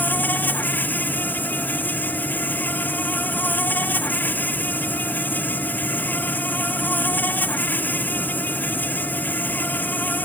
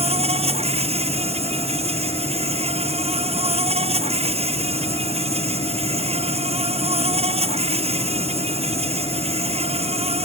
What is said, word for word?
(no speech)